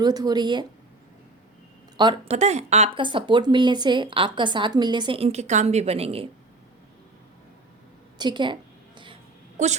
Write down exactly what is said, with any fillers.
ज़रूरत हो रही है। और पता है, आपका सपोर्ट मिलने से, आपका साथ मिलने से इनके काम भी बनेंगे। ठीक है, कुछ